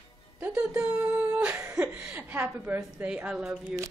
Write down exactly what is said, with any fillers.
Da, da, da. Happy birthday, I love you.